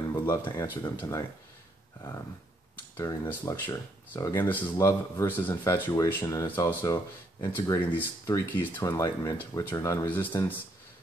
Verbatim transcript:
and would love to answer them tonight um, during this lecture. So again, this is love versus infatuation, and it's also integrating these three keys to enlightenment, which are non-resistance,